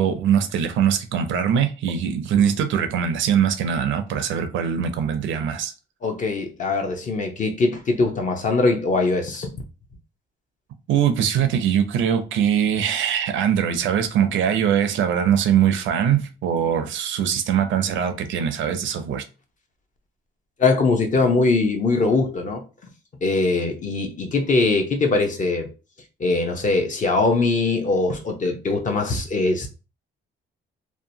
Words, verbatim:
unos teléfonos que comprarme y pues necesito tu recomendación más que nada, ¿no? Para saber cuál me convendría más. Ok, a ver, decime, ¿qué, qué, qué te gusta más, Android o iOS? Uy, pues fíjate que yo creo que Android, ¿sabes? Como que iOS, la verdad no soy muy fan por su sistema tan cerrado que tiene, ¿sabes? De software. Es como un sistema muy, muy robusto, ¿no? Eh, ¿y, y qué te, qué te parece, eh, no sé, Xiaomi o, o te, te gusta más eh,